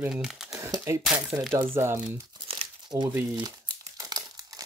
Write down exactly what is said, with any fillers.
in eight packs, and it does um all the